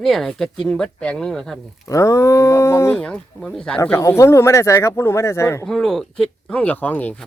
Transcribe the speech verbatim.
เนี่ยอะไรก็กินเบิดแปลงนึงแล้วครับนี่อ๋อบ่มีหยังบ่มีสารเอาเอาของลูกไม่ได้ใส่ครับของลูกไม่ได้ใส่ของลูกคิดห้องเจ้าของเองครับ